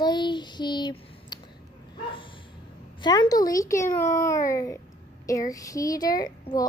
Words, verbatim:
He found a leak in our air heater. Well,